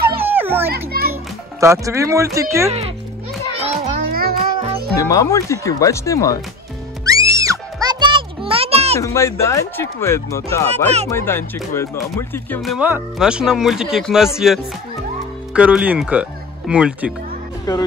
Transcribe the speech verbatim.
Татові мультики? Нема мультиків? Бач, нема? Майданчик видно, так, бач, майданчик видно, а мультиків нема. Нащо нам мультики, як в нас є Каролінка мультик?